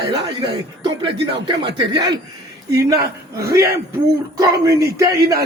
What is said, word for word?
Et là, il est complet, il n'a aucun matériel, il n'a rien pour communiquer, il n'a